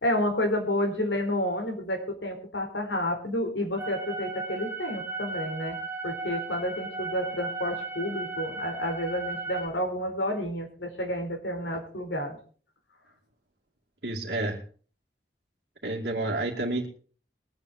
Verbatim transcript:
É uma coisa boa de ler no ônibus é que o tempo passa rápido e você aproveita aquele tempo também, né? Porque quando a gente usa transporte público, a- às vezes a gente demora algumas horinhas para chegar em determinados lugares. Isso, é, é demora. Aí também